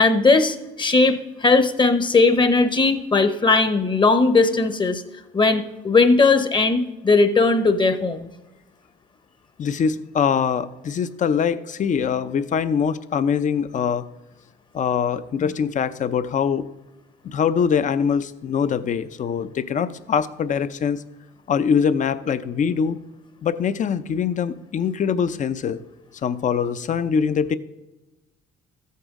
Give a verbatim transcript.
and this shape helps them save energy while flying long distances. When winters end, they return to their home. This is uh this is the like see uh, we find most amazing uh, uh interesting facts about how how do the animals know the way. So they cannot ask for directions or use a map like we do, but nature has given them incredible senses. Some follow the sun during the day,